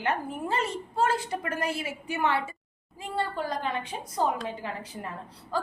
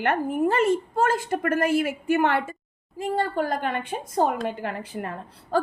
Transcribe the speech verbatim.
നിങ്ങൾ ഇപ്പോൾ ഇഷ്ടപ്പെടുന്ന ഈ വ്യക്തിയുമായിട്ട് നിങ്ങൾക്കുള്ള കണക്ഷൻ സോൾമേറ്റ് കണക്ഷൻ ആണ്.